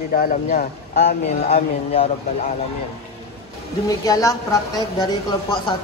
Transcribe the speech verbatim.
Di dalamnya. Amin, amin, ya Rabbal Alamin. Demikianlah praktek dari kelompok satu.